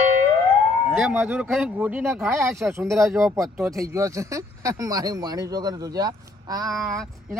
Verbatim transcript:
જે મજૂર કઈ ગોડી ના ખાય આ સુંદરા જેવો પત્તો થઈ ગયો છે મારી માણી જોગર જોજ્યા આ